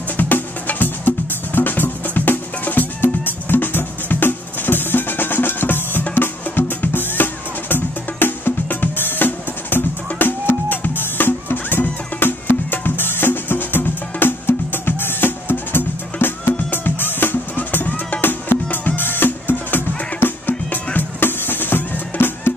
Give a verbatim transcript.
(no speech)